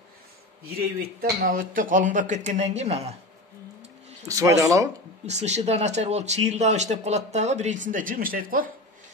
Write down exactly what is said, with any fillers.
Yireybitte mavutta kalınbap ketkendan keyin mana. Isıbayda kalabı? Isışıdan açar ol çiğilda işlep kalatdağı birincisinde jım işleyip koy.